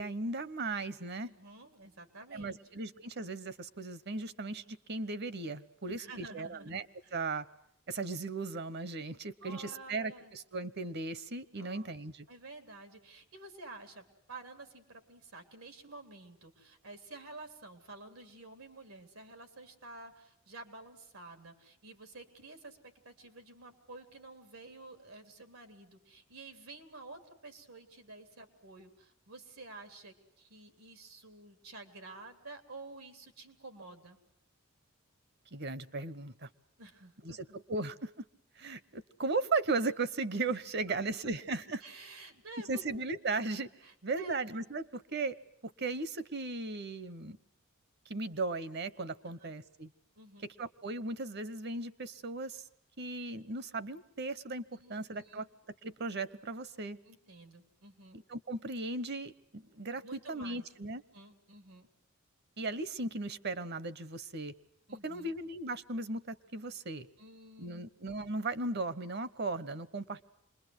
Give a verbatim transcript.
Ainda mais, né. Uhum, É, mas exatamente. infelizmente, às vezes, essas coisas vêm justamente de quem deveria. Por isso que gera, né, essa essa desilusão na gente, porque a gente espera que a Olha. pessoa entendesse e não entende. É verdade. E você acha, parando assim para pensar, que neste momento, eh, se a relação, falando de homem e mulher, se a relação está já balançada e você cria essa expectativa de um apoio que não veio, eh, do seu marido, e aí vem uma outra pessoa e te dá esse apoio, você acha que isso te agrada ou isso te incomoda? Que grande pergunta. Você tocou como foi que você conseguiu chegar nesse Não, é por sensibilidade. Verdade, mas sabe por quê? Porque é isso que que me dói, né, quando acontece. Que é Uhum. que o apoio muitas vezes vem de pessoas que não sabem um terço da importância daquela daquele projeto para você. Entendo. Uhum. Então compreende Muito gratuitamente, mais. né. Uhum, uhum, E ali sim que não esperam nada de você, porque não uhum. vive nem embaixo do mesmo teto que você. Hum. Não não não vai não dorme, não acorda, não compartilha